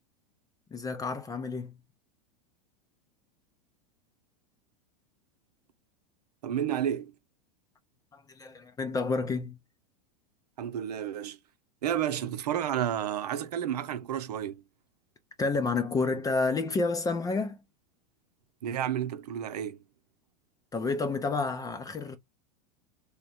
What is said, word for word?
ازيك؟ عارف عامل ايه؟ طمني عليك. الحمد لله تمام. انت اخبارك ايه؟ الحمد لله يا باشا. ايه يا باشا بتتفرج على عايز اتكلم معاك عن الكوره شويه. اتكلم عن الكورة، انت ليك فيها بس اهم حاجة. ليه يا عم اللي انت بتقوله ده ايه؟ طب ايه؟ طب متابع اخر